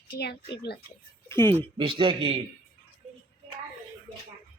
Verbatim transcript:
কি বিশ টাকা কি